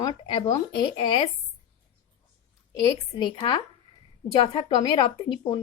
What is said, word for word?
not এবং A S x লেখা যথাক্রমে রপ্তানি পণ্য